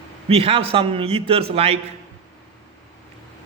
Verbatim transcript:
We have some ethers like